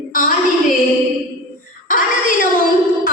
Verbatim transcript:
ஆடிவேர். அனுதினமும்